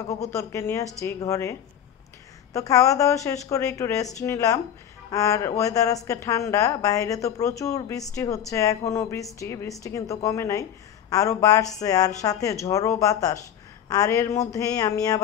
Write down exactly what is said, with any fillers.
কবুতরকে নিয়ে আসছি ঘরে। তো খাওয়া দাওয়া শেষ করে একটু রেস্ট নিলাম। আর ওয়েদার আজকে ঠান্ডা, বাইরে তো প্রচুর বৃষ্টি হচ্ছে, এখনও বৃষ্টি বৃষ্টি কিন্তু কমে নাই, আরও বাড়ছে, আর সাথে ঝড়ো বাতাস। আর এর মধ্যেই আমি আবার